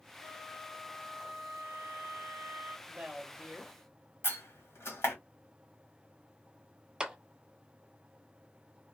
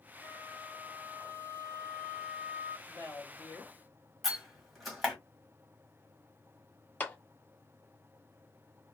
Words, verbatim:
valve here.